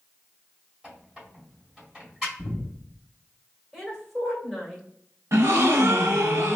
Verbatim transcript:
In a fortnight?